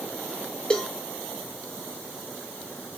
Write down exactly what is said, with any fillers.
(no speech)